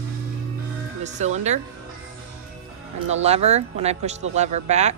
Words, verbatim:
the cylinder and the lever. When I push the lever back,